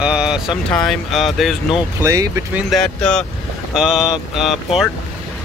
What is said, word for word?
Uh, sometime uh, there's no play between that uh, uh, uh, part.